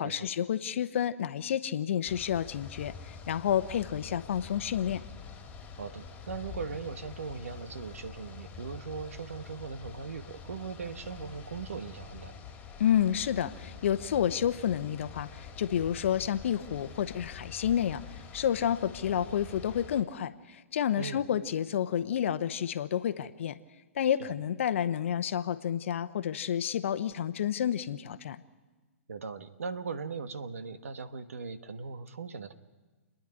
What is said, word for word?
考试学会区分哪一些情境是需要警觉，然后配合一下放松训练。好的，那如果人有像动物一样的自我修复能力，比如说受伤之后能很快愈合，会不会对生活和工作影响很大？嗯，是的，有自我修复能力的话，就比如说像壁虎或者是海星那样，受伤和疲劳恢复都会更快。这样的生嗯，活节奏和医疗的需求都会改变，但也可能带来能量消耗增加，或者是细胞异常增生的新挑战。有道理。那如果人类有这种能力，大家会对疼痛和风险的